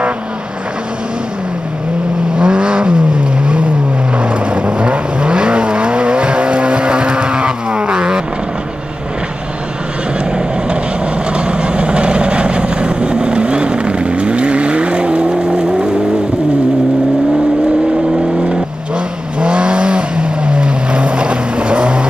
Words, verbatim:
(no speech)